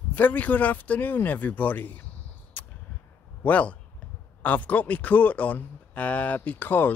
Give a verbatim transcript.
Very good afternoon, everybody. Well, I've got my coat on uh, because